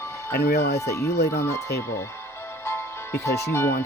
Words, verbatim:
and realize that you laid on that table because you wanted